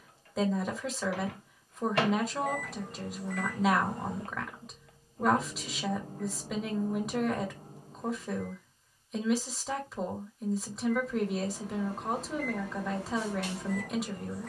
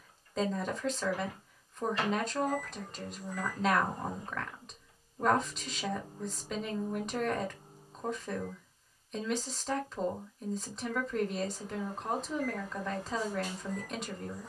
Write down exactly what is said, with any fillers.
than that of her servant, for her natural protectors were not now on the ground. Ralph Touchet was spending winter at Corfu, and Missus Stackpole, in the September previous, had been recalled to America by a telegram from the interviewer,